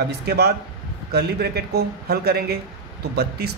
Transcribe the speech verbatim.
अब इसके बाद कर्ली ब्रैकेट को हल करेंगे तो बत्तीस